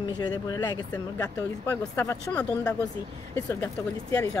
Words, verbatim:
mi ci vede pure lei che sembra il gatto con gli... Poi con sta facciona tonda così, adesso il gatto con gli stivali